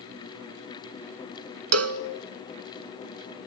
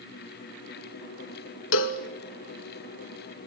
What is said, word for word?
(no speech)